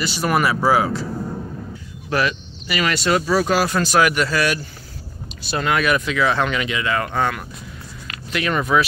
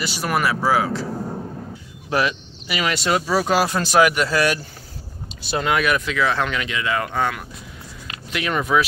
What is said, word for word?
This is the one that broke. But anyway, so it broke off inside the head. So now I got to figure out how I'm going to get it out. Um, I'm thinking reverse